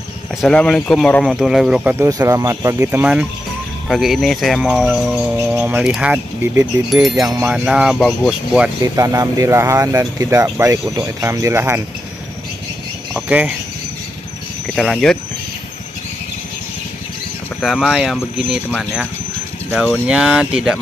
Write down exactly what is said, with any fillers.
Assalamualaikum warahmatullahi wabarakatuh. Selamat pagi teman. Pagi ini saya mau melihat bibit-bibit yang mana bagus buat ditanam di lahan dan tidak baik untuk ditanam di lahan. Oke, kita lanjut. Pertama yang begini teman ya, daunnya tidak